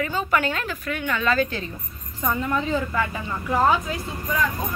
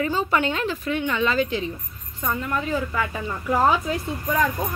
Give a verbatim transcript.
Remove பண்ணிங்கன்னா இந்த frill நல்லாவே தெரியும். ஸோ அந்த மாதிரி ஒரு பேட்டர்ன் தான். கிளாத் வைஸ் சூப்பராக இருக்கும்.